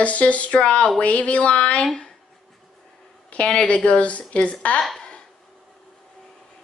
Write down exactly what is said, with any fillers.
Let's just draw a wavy line. Canada goes is up.